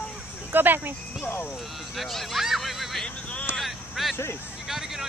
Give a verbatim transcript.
Go back, me. Oh, actually, wait, wait, wait, wait. Red, you gotta get on.